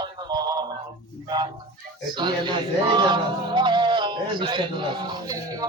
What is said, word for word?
Etti yerine, eğlenmez. Eğer biz kendine.